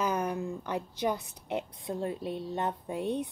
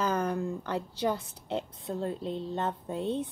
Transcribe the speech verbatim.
Um, I just absolutely love these.